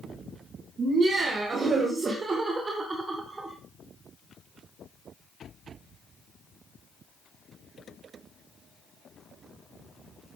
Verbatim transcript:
Nie!